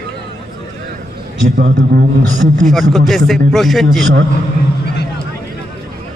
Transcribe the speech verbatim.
Shot করতেছে প্রসেনজিৎ।